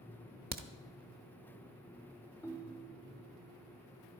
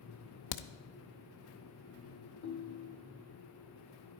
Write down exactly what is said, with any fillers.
(no speech)